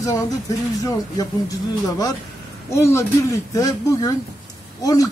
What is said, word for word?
Aynı zamanda televizyon yapımcılığı da var. Onunla birlikte bugün on iki